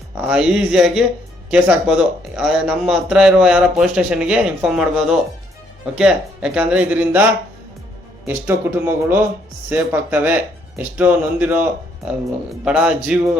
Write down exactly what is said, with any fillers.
ಈಸಿಯಾಗಿ ಕೇಸ್ ಹಾಕ್ಬೋದು. ನಮ್ಮ ಹತ್ರ ಇರುವ ಯಾರ ಪೊಲೀಸ್ ಸ್ಟೇಷನ್ಗೆ ಇನ್ಫಾರ್ಮ್ ಮಾಡ್ಬೋದು. ಓಕೆ, ಯಾಕಂದರೆ ಇದರಿಂದ ಎಷ್ಟೋ ಕುಟುಂಬಗಳು ಸೇಫ್ ಆಗ್ತವೆ, ಎಷ್ಟೋ ನೊಂದಿರೋ ಬಡ ಜೀವ